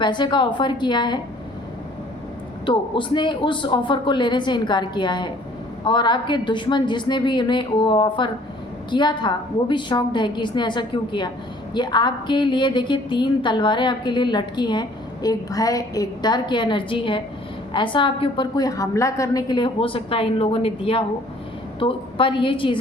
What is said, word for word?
पैसे का ऑफ़र किया है तो उसने उस ऑफ़र को लेने से इनकार किया है, और आपके दुश्मन जिसने भी उन्हें वो ऑफ़र किया था वो भी शॉक्ड है कि इसने ऐसा क्यों किया। ये आपके लिए देखिए तीन तलवारें आपके लिए लटकी हैं, एक भय, एक डर की एनर्जी है। ऐसा आपके ऊपर कोई हमला करने के लिए हो सकता है इन लोगों ने दिया हो, तो पर ये चीज़